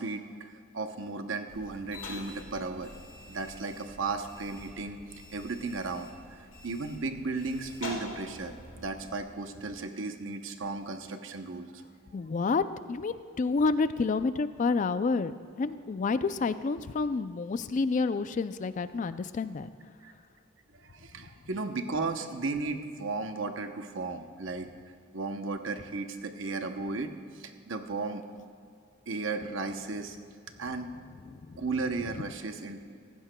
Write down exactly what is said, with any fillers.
speed of more than two hundred kilometers per hour. That's like a fast plane hitting everything around. Even big buildings feel the pressure. That's why coastal cities need strong construction rules. What? You mean two hundred kilometer per hour? And why do cyclones from mostly near oceans? Like, I don't understand that. You know, because they need warm water to form. Like, warm water heats the air above it, the warm air rises, and cooler air rushes in